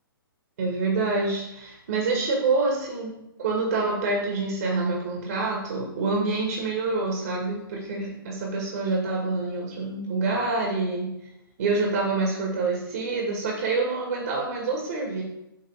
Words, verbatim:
É verdade. Mas aí chegou, assim, quando estava perto de encerrar meu contrato, o ambiente melhorou, sabe, porque essa pessoa já estava em outro lugar e e eu já estava mais fortalecida, só que aí eu não aguentava mais o serviço.